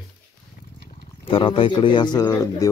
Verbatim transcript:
तर आता इकडे असं देव